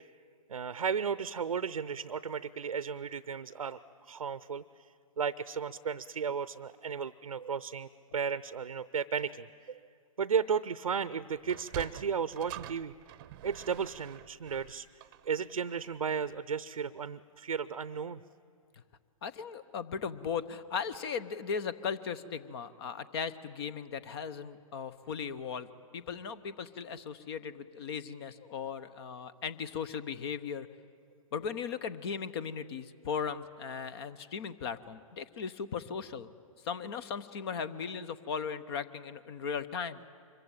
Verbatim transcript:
Uh, have you noticed how older generation automatically assume video games are harmful? Like if someone spends three hours on Animal, you know, Crossing, parents are you know pa- panicking, but they are totally fine if the kids spend three hours watching T V. It's double stand- standards. Is it generational bias or just fear of un- fear of the unknown? I think a bit of both. I'll say th- there's a culture stigma uh, attached to gaming that hasn't uh, fully evolved. People, you know, people still associate it with laziness or uh, antisocial behavior. But when you look at gaming communities, forums, uh, and streaming platforms, they're actually super social. Some, you know, some streamer have millions of followers interacting in, in real time.